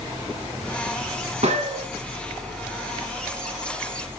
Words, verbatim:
(no speech)